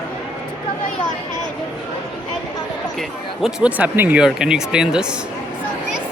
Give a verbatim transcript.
To cover your head and other. Okay. What's what's happening here? Can you explain this? So this